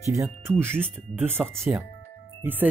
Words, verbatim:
qui vient tout juste de sortir. Il s'agit